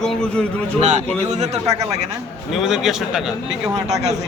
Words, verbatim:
না নিউজে তো টাকা লাগে না নিউজে কি টাকা বিকে টাকা আছে